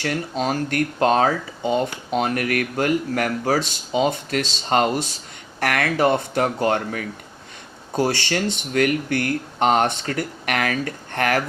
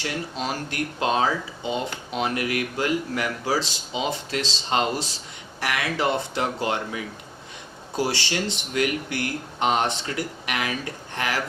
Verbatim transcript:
on the part of honorable members of this house and of the government. Questions will be asked and have